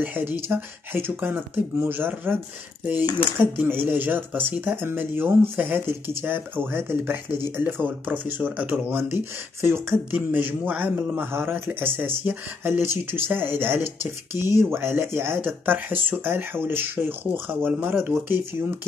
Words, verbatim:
الحديثة، حيث كان الطب مجرد يقدم علاجات بسيطة. أما اليوم فهذا الكتاب أو هذا البحث الذي ألفه البروفيسور أتول غواندي فيقدم مجموعة من المهارات الأساسية التي تساعد على التفكير وعلى إعادة طرح السؤال حول الشيخوخة والمرض وكيف يمكن